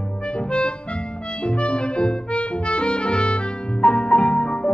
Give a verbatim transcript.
(no speech)